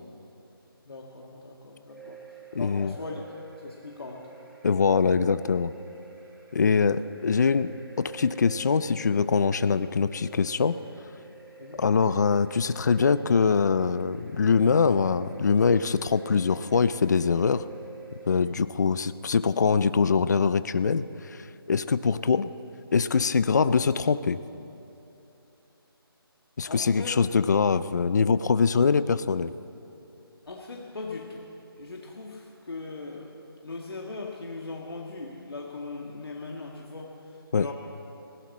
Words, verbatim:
Et, et voilà, exactement. Et euh, j'ai une autre petite question, si tu veux qu'on enchaîne avec une autre petite question. Alors, euh, tu sais très bien que euh, l'humain, voilà, l'humain, il se trompe plusieurs fois, il fait des erreurs. Euh, du coup, c'est c'est pourquoi on dit toujours l'erreur est humaine. Est-ce que pour toi, est-ce que c'est grave de se tromper? Est-ce que c'est quelque chose de grave, euh, niveau professionnel et personnel? Ouais.